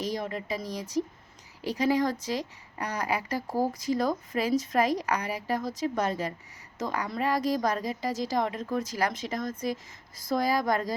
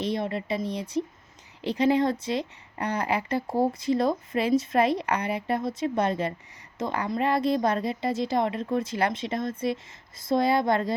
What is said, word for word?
এই অর্ডারটা নিয়েছি। এখানে হচ্ছে একটা কোক ছিল, ফ্রেঞ্চ ফ্রাই আর একটা হচ্ছে বার্গার। তো আমরা আগে বার্গারটা যেটা অর্ডার করছিলাম সেটা হচ্ছে সোয়া বার্গার